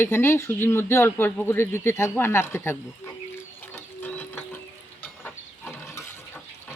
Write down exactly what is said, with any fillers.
এখানে সুজির মধ্যে অল্প অল্প করে দিতে থাকবো আর নাড়তে থাকবো।